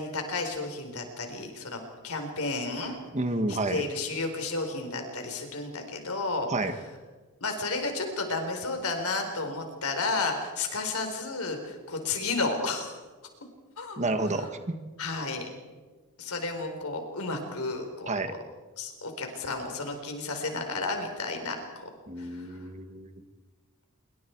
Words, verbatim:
高い商品だったり、そのキャンペーンしている主力商品だったりするんだけど、はい。まあそれがちょっとダメそうだなと思ったら、すかさず、こう次のなるほど。はい。それもこう、うまく、はい。こう、お客さんもその気にさせながらみたいな、こうーん。